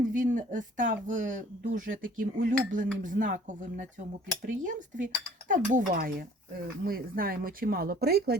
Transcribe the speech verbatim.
Він став дуже таким улюбленим, знаковим на цьому підприємстві. Так буває. Ми знаємо чимало прикладів.